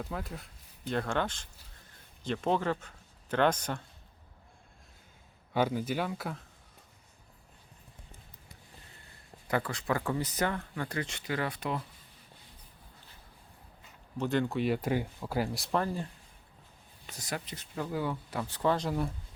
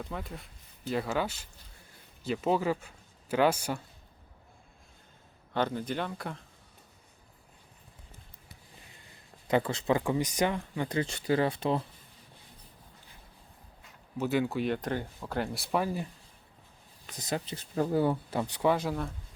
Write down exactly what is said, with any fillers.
метрів, є гараж, є погреб, тераса, гарна ділянка. Також паркомісця на три-чотири авто. В будинку є три окремі спальні. Це септик справедливо, там скважина,